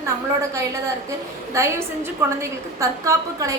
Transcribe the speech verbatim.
நம்மளோட கையில் தான் இருக்குது. தயவு செஞ்சு குழந்தைகளுக்கு தற்காப்பு கலை